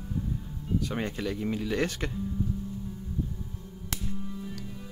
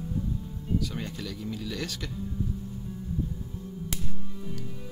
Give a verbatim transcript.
som jeg kan lægge i min lille æske.